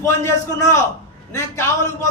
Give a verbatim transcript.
phone చేసుకున్నావు, నేను కావాలకు